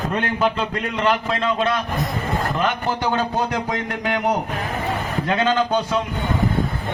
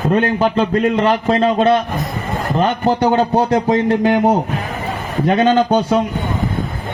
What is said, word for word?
ruling పార్టీలో బిల్లులు రాకపోయినా కూడా రాకపోతే కూడా పోతే పోయింది, మేము జగనన్న కోసం